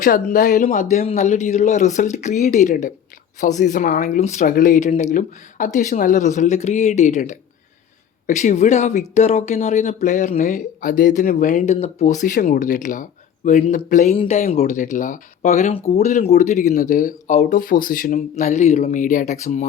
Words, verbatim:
പക്ഷെ എന്തായാലും അദ്ദേഹം നല്ല രീതിയിലുള്ള റിസൾട്ട് ക്രിയേറ്റ് ചെയ്തിട്ടുണ്ട്. ഫസ്റ്റ് സീസൺ ആണെങ്കിലും സ്ട്രഗിൾ ചെയ്തിട്ടുണ്ടെങ്കിലും അത്യാവശ്യം നല്ല റിസൾട്ട് ക്രിയേറ്റ് ചെയ്തിട്ടുണ്ട്. പക്ഷെ ഇവിടെ ആ വിക്ടർ റോക്കി എന്ന് പറയുന്ന പ്ലെയറിന് അദ്ദേഹത്തിന് വേണ്ടുന്ന പൊസിഷൻ കൊടുത്തിട്ടില്ല, വേണ്ടുന്ന പ്ലേയിങ് ടൈം കൊടുത്തിട്ടില്ല. പകരം കൂടുതലും കൊടുത്തിരിക്കുന്നത് ഔട്ട് ഓഫ് പൊസിഷനും നല്ല രീതിയിലുള്ള മീഡിയ അറ്റാക്സും